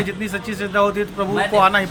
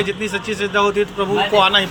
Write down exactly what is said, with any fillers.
जितनी सच्ची श्रद्धा होती है तो प्रभु को आना ही